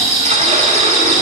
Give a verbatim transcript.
(no speech)